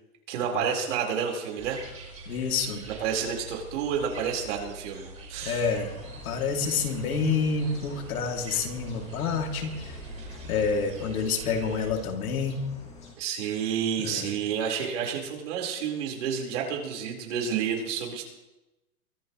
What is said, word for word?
Que não aparece nada, né, no filme, né? Isso. Não aparece cena de tortura, não aparece nada no filme. É, parece assim, bem por trás, assim, uma parte. É, quando eles pegam ela também. Sim, é. sim. Eu achei, eu achei que foi um dos melhores filmes já produzidos brasileiros sobre